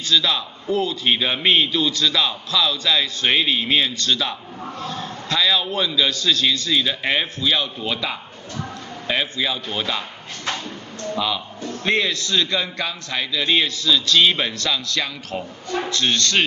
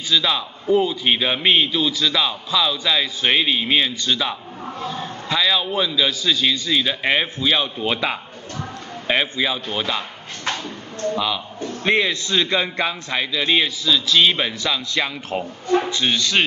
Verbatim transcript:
知道物体的密度，知道泡在水里面，知道。他要问的事情是你的 F 要多大 ，F 要多大？啊，列式跟刚才的列式基本上相同，只是